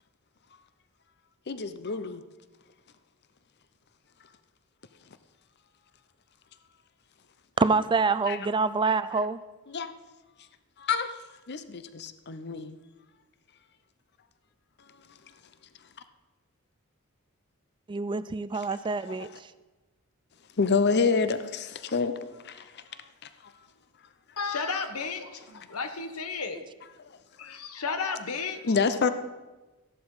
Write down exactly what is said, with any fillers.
He just blew me. Come outside, ho. Get off live, ho. Yeah. This bitch is annoying. You went till you pop outside, bitch. Go ahead. Shut up, bitch. Like she said. Shut up, bitch. That's fine.